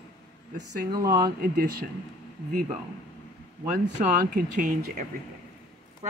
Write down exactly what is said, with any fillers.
The Sing-Along Edition, Vivo. One song can change everything.